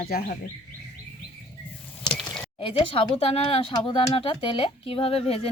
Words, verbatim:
ভাজা হবে। এই যে সাবুদানা সাবুদানাটা তেলে কিভাবে ভেজে